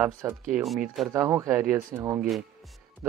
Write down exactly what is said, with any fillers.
आप सबके उम्मीद करता हूँ खैरियत से होंगे।